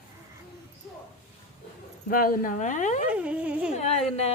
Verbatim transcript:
బాగున్నావా? బాగున్నా.